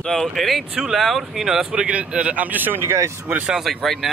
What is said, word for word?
So it ain't too loud, you know, that's what it, uh, I'm just showing you guys what it sounds like right now.